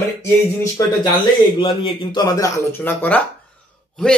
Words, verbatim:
মানে এই জিনিস কয়টা জানলে এইগুলা নিয়ে কিন্তু আমাদের আলোচনা করা হয়ে